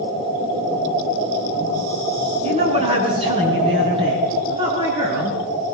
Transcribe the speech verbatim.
You know what I was telling you the other day about my girl?